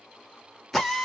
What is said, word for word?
(no speech)